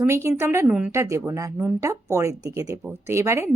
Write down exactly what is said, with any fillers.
প্রথমেই কিন্তু আমরা নুনটা দেব না, নুনটা পরের দিকে দেব। তো এবারে